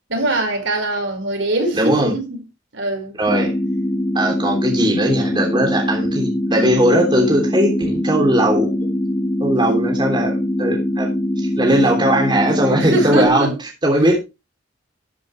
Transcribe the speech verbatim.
Đúng rồi, cao lầu mười điểm. Đúng không? Ừ. Rồi, à, còn cái gì nữa nhỉ? Đợt đó là ăn cái gì? Tại vì hồi đó tôi tôi thấy cái cao lầu cao lầu là sao là là, là, là lên lầu cao ăn hả? Xong rồi xong rồi không xong rồi biết